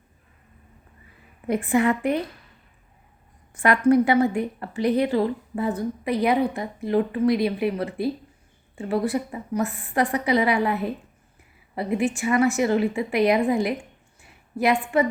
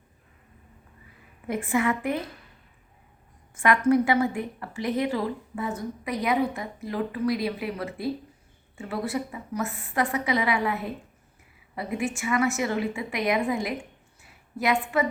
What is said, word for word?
एक सहा ते सात मिनटामध्ये आपले हे रोल भाजून तयार होतात लो टू मीडियम फ्लेमवरती. तर बघू शकता मस्त असा कलर आला आहे. अगदी छान असे रोल इथं तयार झालेत. याच पद्धतीने